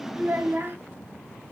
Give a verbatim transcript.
La la.